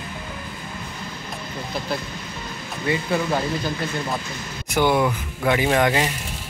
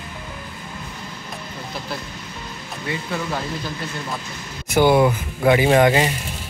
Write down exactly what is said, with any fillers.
तो तब तक वेट करो, गाड़ी में चलते फिर बात करते हैं। सो so, गाड़ी में आ गए,